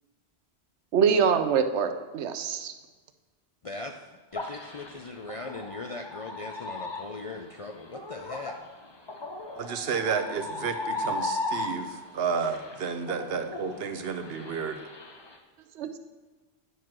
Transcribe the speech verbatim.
Leon Whitworth, yes. Beth, if it switches it around and you're that girl dancing on a pole, you're in trouble. What the heck? I'll just say that if Vic becomes Steve, uh, then that, that whole thing's going to be weird.